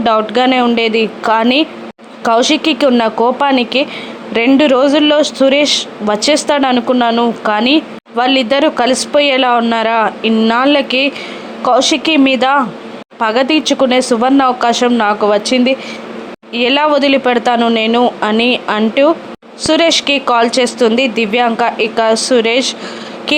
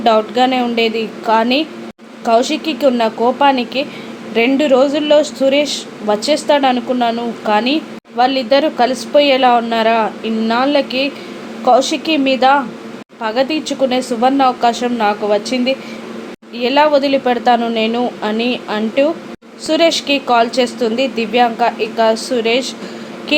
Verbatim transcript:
డౌట్గానే ఉండేది. కానీ కౌశిక్కి ఉన్న కోపానికి రెండు రోజుల్లో సురేష్ వచ్చేస్తాడు అనుకున్నాను. కానీ వాళ్ళిద్దరూ కలిసిపోయేలా ఉన్నారా? ఇన్నాళ్ళకి కౌశిక్కి మీద పగ తీర్చుకునే సువర్ణ అవకాశం నాకు వచ్చింది, ఎలా వదిలిపెడతాను నేను అని అంటూ సురేష్కి కాల్ చేస్తుంది దివ్యాంక. ఇక సురేష్కి